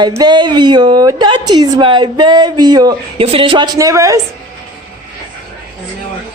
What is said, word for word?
My baby, oh, that is my baby, oh. You finished watching Neighbors?